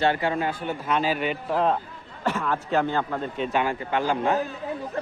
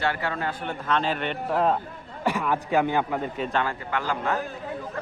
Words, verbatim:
যার কারণে আসলে ধানের রেটটা আজকে আমি আপনাদেরকে জানাতে পারলাম না।